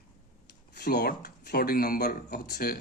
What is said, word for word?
float floating number হচ্ছে